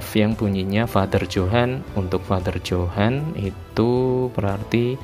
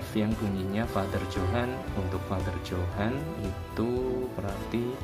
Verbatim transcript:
yang bunyinya Father Johann. Untuk Father Johann itu berarti